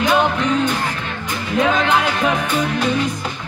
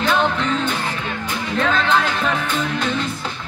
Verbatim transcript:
your blues. Never got it cut foot loose.